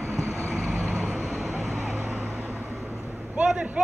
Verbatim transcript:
Ходить, ходить!